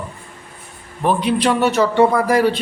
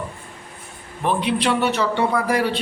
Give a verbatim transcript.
বঙ্কিমচন্দ্র চট্টোপাধ্যায় রচিত